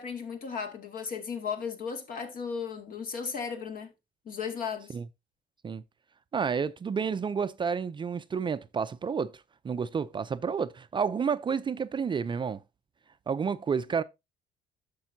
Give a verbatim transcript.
aprende muito rápido e você desenvolve as duas partes do, do seu cérebro, né? Os dois lados. Sim, sim. Ah, é, tudo bem eles não gostarem de um instrumento, passa para outro. Não gostou? Passa para outro. Alguma coisa tem que aprender, meu irmão. Alguma coisa, cara.